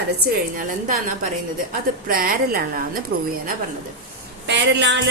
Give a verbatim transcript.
വരച്ചു കഴിഞ്ഞാൽ എന്താന്നാ പറയുന്നത്, അത് പാരലൽ ആണെന്ന് പ്രൂവ് ചെയ്യാനാ പറഞ്ഞത്. പാരലൽ